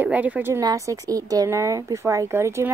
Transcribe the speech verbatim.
Get ready for gymnastics, eat dinner before I go to gymnastics.